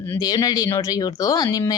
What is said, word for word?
ದೇವನಹಳ್ಳಿ ನೋಡ್ರಿ ಇವ್ರದ್ದು. ನಿಮ್ಮ